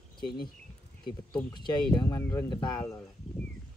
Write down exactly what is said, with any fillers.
chị ní kỳ bật tung cái chơi đó man rừng cái đa rồi